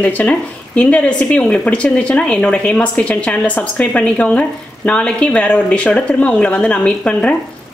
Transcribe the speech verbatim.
இந்த ரெசிபி உங்களுக்கு பிடிச்சிருந்துச்சுன்னா என்னோட ஹேமாஸ் கிச்சன் சேனலை சப்ஸ்கிரைப் பண்ணிக்கோங்க. நாளைக்கு வேற ஒரு டிஷ்ஷோட திரும்ப உங்களை வந்து நான் மீட் பண்றேன்.